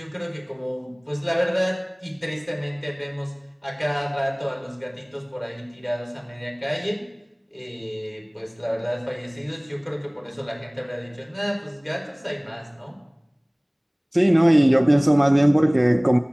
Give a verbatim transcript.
Yo creo que como, pues la verdad y tristemente vemos a cada rato a los gatitos por ahí tirados a media calle, eh, pues la verdad fallecidos, yo creo que por eso la gente habrá dicho, nada, pues gatos hay más, ¿no? Sí, ¿no? Y yo pienso más bien porque como